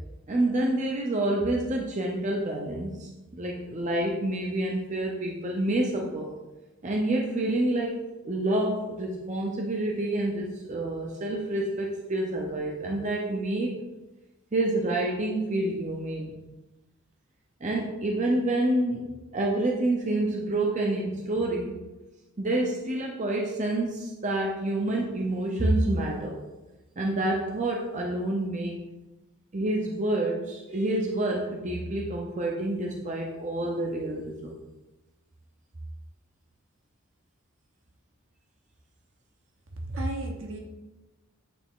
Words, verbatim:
And then there is always the gentle balance. Like life may be unfair, people may suffer, and yet feeling like love, responsibility, and this uh, self-respect still survive, and that make his writing feel humane. And even when everything seems broken in story, there is still a quiet sense that human emotions matter, and that thought alone make his words, his work deeply comforting despite all the realism. I agree.